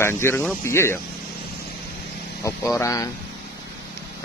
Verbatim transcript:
banjir ngono piye ya? Apa ora